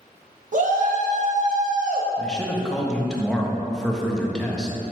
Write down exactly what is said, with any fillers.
I should have called you tomorrow for further tests.